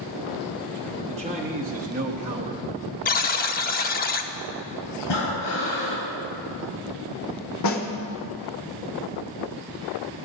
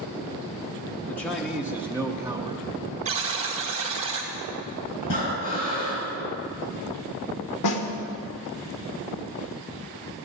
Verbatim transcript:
The Chinese is no coward.